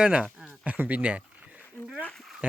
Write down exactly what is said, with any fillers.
പിന്നെ